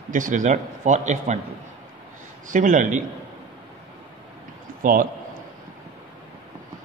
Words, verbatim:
this result for F twelve. Similarly, for